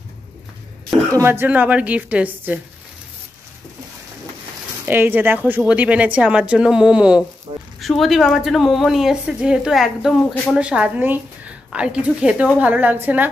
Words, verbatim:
তোমার জন্য আবার গিফট এসছে। এই যে দেখো শুভদীপ এনেছে আমার জন্য মোমো। শুভদীপ আমার জন্য মোমো নিয়ে এসছে, যেহেতু একদম মুখে কোনো স্বাদ নেই আর কিছু খেতেও ভালো লাগছে না,